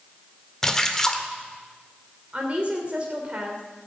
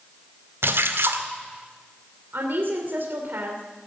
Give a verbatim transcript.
On these ancestral paths